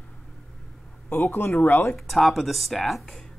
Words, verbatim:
Oakland Relic, top of the stack.